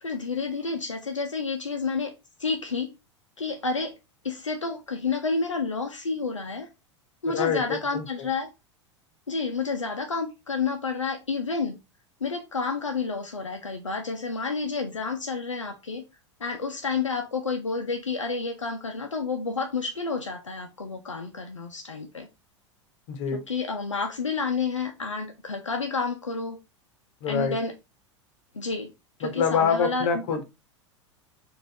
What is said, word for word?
फिर धीरे-धीरे जैसे-जैसे ये चीज़ मैंने सीखी कि अरे! इससे तो कहीं न कहीं मेरा लॉस ही हो रहा है। मुझे राइट, ज़्यादा काम एकदम कर सही। रहा है जी, मुझे ज़्यादा काम करना पड़ रहा है, इवन मेरे काम का भी लॉस हो रहा है कई बार। जैसे मान लीजिए एग्ज़ाम्स चल रहे हैं आपके एंड उस टाइम पे आपको कोई बोल दे कि अरे ये काम करना, तो वो बहुत मुश्किल हो जाता है आपको वो काम करना उस टाइम पे। जी, क्योंकि अ, मार्क्स भी लाने हैं एंड घर का भी काम करो एंड राइट। देन जी, क्योंकि मतलब सामने आप वाला अपना खुद